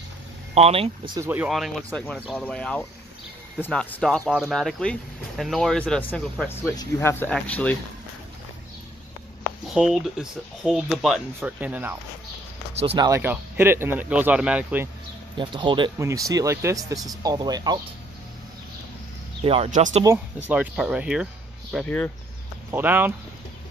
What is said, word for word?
Awning. This is what your awning looks like when it's all the way out. Does not stop automatically, and nor is it a single press switch. You have to actually hold is hold the button for in and out. So it's not like a hit it and then it goes automatically. You have to hold it. When you see it like this, this is all the way out. They are adjustable. This large part right here, right here, pull down,